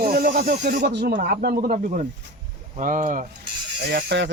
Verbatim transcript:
লোক আছে, কেউ কথা শুনবো না, আপনার মতন আপনি করেন। হ্যাঁ, এই একটা